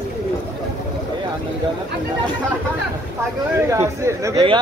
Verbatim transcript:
Ayan,